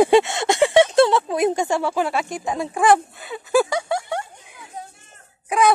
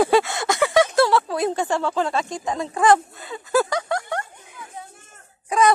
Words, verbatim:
Tumakbo yung kasama ko, nakakita ng crab. Crab.